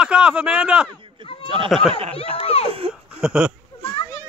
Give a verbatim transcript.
Fuck off, Amanda! You can die.